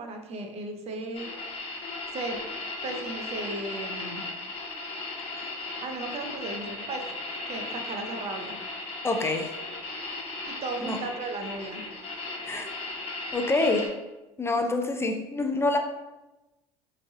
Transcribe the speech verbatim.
para que él se, se, pues sí, se, mm, ay, no creo que se dice, pues, que sacara esa rabia. Ok, Y todo fue un no. teatro de la novia. Ok. No, entonces sí. No, no la.